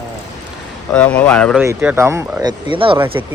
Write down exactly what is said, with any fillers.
നമ്മൾ ഇവിടെ വെയിറ്റ് ചെയ്യട്ടാം എത്തിയെന്നാ പറഞ്ഞത് ചെക്ക്